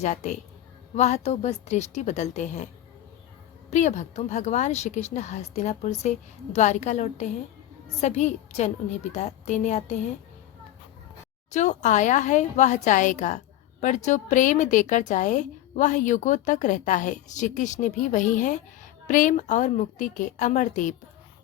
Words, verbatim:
जाते, वह तो बस दृष्टि बदलते हैं। प्रिय भक्तों, भगवान श्री कृष्ण हस्तिनापुर से द्वारिका लौटते हैं। सभी जन उन्हें विदा देने आते हैं। जो आया है वह जाएगा, पर जो प्रेम देकर जाए वह युगों तक रहता है। श्री कृष्ण भी वही हैं, प्रेम और मुक्ति के अमर दीप।